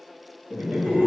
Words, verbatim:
(no speech)